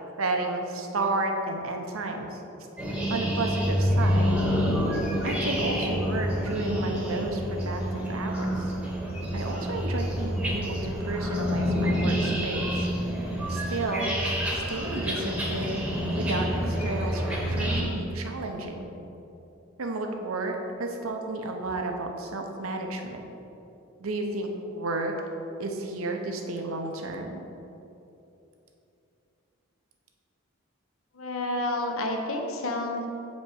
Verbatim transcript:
setting, start, and end times. On the positive side, I can also work during my most productive hours. I also enjoy being able to personalize my workspace. Still, staying disciplined without external structure can be challenging. Remote work has taught me a lot about self management. Do you think work is here to stay long term? Well, I think so.